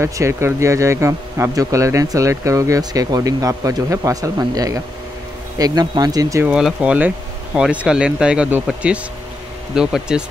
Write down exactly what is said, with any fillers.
Share कर दिया जाएगा। आप जो कलर रेंज सेलेक्ट करोगे उसके अकॉर्डिंग आपका जो है पार्सल बन जाएगा। एकदम पाँच इंच वाला फॉल है और इसका लेंथ आएगा दो पच्चीस दो पच्चीस